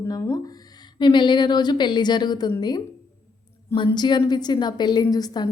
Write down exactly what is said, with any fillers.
ఉన్నాము. మేము వెళ్ళిన రోజు పెళ్ళి జరుగుతుంది. మంచిగా అనిపించింది ఆ పెళ్ళిని చూస్తాను.